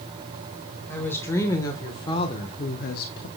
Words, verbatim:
I was dreaming of your father, who has